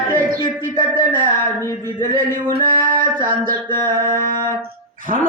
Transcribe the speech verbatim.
ते कीर्ती कथन मी बिजले लिहून चांदत खान